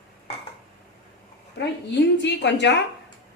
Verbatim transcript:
அப்புறம் இஞ்சி கொஞ்சம்